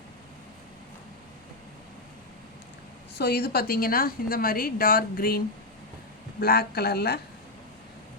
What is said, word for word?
so இது பார்த்திங்கன்னா இந்த மாதிரி டார்க் க்ரீன் பிளாக் கலரில்